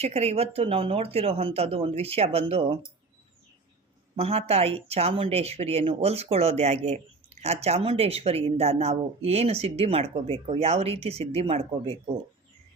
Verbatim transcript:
ಶಿಕ್ಷಕರು ಇವತ್ತು ನಾವು ನೋಡ್ತಿರೋ ಅಂಥದ್ದು ಒಂದು ವಿಷಯ ಬಂದು ಮಹಾತಾಯಿ ಚಾಮುಂಡೇಶ್ವರಿಯನ್ನು ಹೋಲಿಸ್ಕೊಳ್ಳೋದು ಹೇಗೆ, ಆ ಚಾಮುಂಡೇಶ್ವರಿಯಿಂದ ನಾವು ಏನು ಸಿದ್ಧಿ ಮಾಡ್ಕೋಬೇಕು, ಯಾವ ರೀತಿ ಸಿದ್ಧಿ ಮಾಡ್ಕೋಬೇಕು,